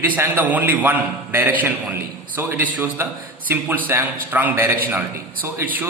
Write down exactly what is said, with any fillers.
It is having the only one direction only. So it is shows the simple strong directionality. So it shows